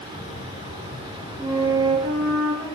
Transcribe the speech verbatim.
(no speech)